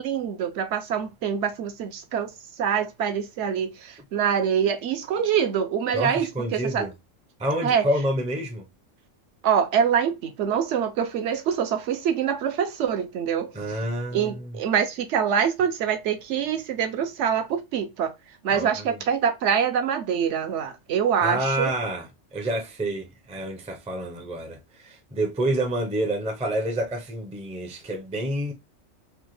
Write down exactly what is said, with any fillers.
lindo para passar um tempo, assim, você descansar, espairecer ali na areia e escondido. O melhor Nossa, é isso, porque você sabe. Aonde? É. Qual o nome mesmo? Ó, é lá em Pipa. Eu não sei o nome, porque eu fui na excursão, só fui seguindo a professora, entendeu? Ah. E, mas fica lá escondido, você vai ter que se debruçar lá por Pipa. Mas ah. eu acho que é perto da Praia da Madeira, lá. Eu acho. Ah, eu já sei é onde você tá falando agora. Depois da Madeira, na Falésias da Cacimbinhas, que é bem